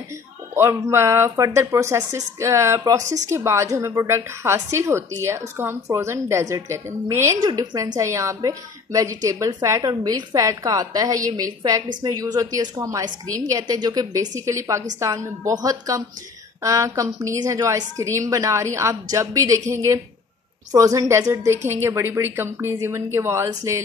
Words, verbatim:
और further process process के बाद जो हमें प्रोडक्ट हासिल होती है उसको हम फ्रोज़न डेजर्ट कहते हैं। मेन जो डिफरेंस है यहाँ पे वेजिटेबल फ़ैट और मिल्क फ़ैट का आता है। ये मिल्क फ़ैट इसमें यूज़ होती है, उसको हम आइसक्रीम कहते हैं, जो कि बेसिकली पाकिस्तान में बहुत कम कंपनीज़ हैं जो आइसक्रीम बना रही। आप जब भी देखेंगे फ्रोज़न डेजर्ट देखेंगे, बड़ी बड़ी कंपनीज इवन के वाल्स ले